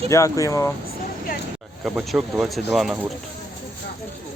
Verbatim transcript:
Дякуємо вам. Кабачок двадцять два на гурт.